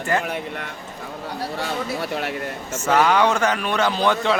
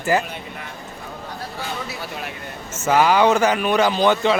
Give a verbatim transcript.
ಸಾವಿರದ ನೂರ ಮೂವತ್ತೇಳು